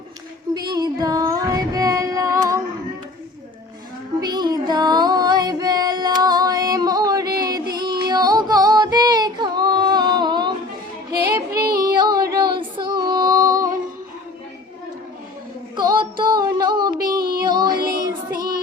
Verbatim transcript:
বিদায় বেলা বিদায় বেলায় মোরে দিও গো দেখা হে প্রিয় রাসূল কত নবী